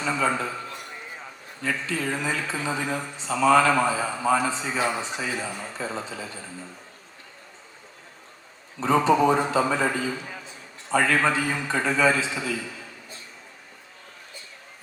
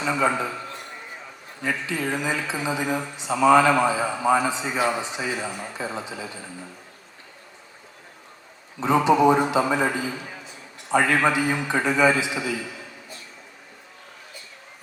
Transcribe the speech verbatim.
കണ്ട് ഞെട്ടി എഴുന്നേൽക്കുന്നതിന് സമാനമായ മാനസികാവസ്ഥയിലാണ് കേരളത്തിലെ ജനങ്ങൾ. ഗ്രൂപ്പ് പോരും തമ്മിലടിയും അഴിമതിയും കെടുകാര്യസ്ഥതയും